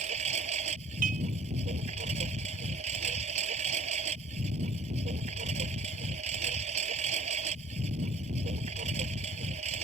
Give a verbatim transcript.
(no speech)